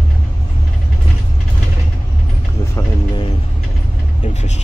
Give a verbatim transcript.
Because we're putting the infrastructure